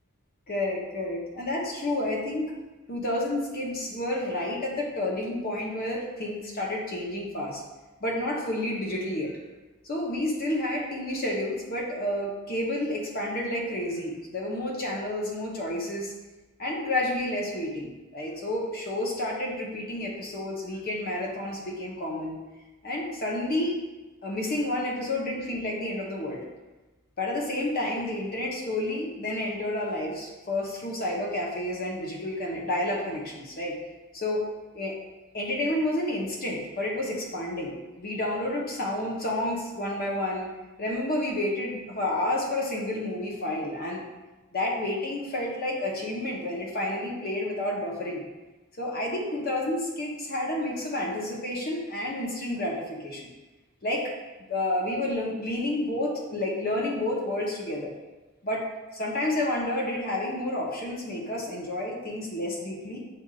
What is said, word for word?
Correct, correct. And that's true. I think two thousands kids were right at the turning point where things started changing fast, but not fully digital yet. So we still had T V schedules, but uh, cable expanded like crazy. So there were more channels, more choices, and gradually less waiting. Right. So shows started repeating episodes, weekend marathons became common, and suddenly uh, missing one episode didn't feel like the end of the world. But at the same time, the internet slowly then entered our lives, first through cyber cafes and digital connect- dial-up connections, right? So eh, entertainment wasn't instant, but it was expanding. We downloaded sound songs one by one. Remember, we waited for hours for a single movie file, and that waiting felt like achievement when it finally played without buffering. So I think two thousands kids had a mix of anticipation and instant gratification. Like uh, we were le- leaning both, like learning both worlds together. But sometimes I wonder, did having more options make us enjoy things less deeply?